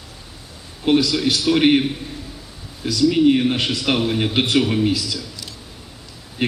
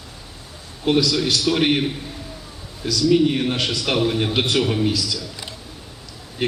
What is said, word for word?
Колесо історії змінює наше ставлення до цього місця.